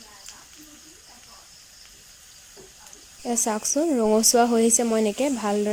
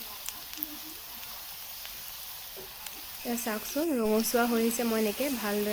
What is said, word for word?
চাওকচোন ৰঙচুৱা হৈ আহিছে, মই এনেকৈ ভালদৰে